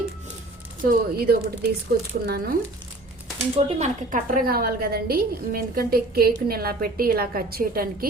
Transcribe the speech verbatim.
So ఇది ఒకటి తీసుకొచ్చుకున్నాను. ఇంకోటి మనకి కట్టర్ కావాలి కదండి, ఎందుకంటే కేక్ ని ఇలా పెట్టి ఇలా కట్ చేయడానికి.